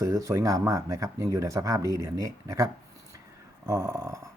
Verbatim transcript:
สวยงามมากนะครับยังอยู่ในสภาพดีเหรียญนี้นะครับ